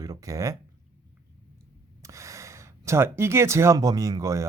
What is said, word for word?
이렇게. 자, 이게 제한 범위인 거예요.